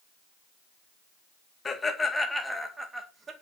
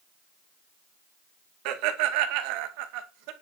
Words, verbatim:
(no speech)